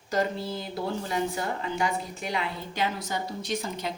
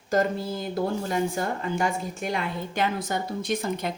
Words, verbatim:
तर मी दोन मुलांचा अंदाज घेतलेला आहे, त्यानुसार तुमची संख्या